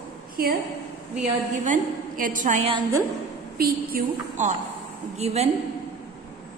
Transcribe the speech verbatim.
Here we are given a triangle P Q R. Given